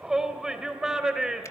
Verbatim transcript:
of the humanities.